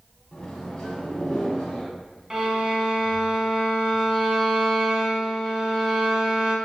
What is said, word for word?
(no speech)